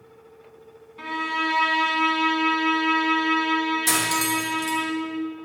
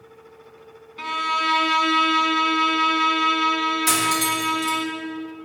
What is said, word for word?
(no speech)